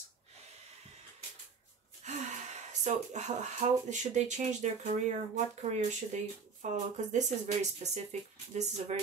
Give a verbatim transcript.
So how, how should they change their career? What career should they follow? Because this is very specific. This is a very